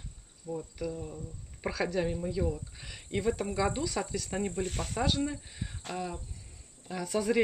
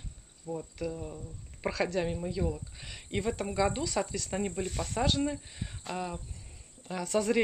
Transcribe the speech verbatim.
вот, проходя мимо елок. И в этом году, соответственно, они были посажены, созрели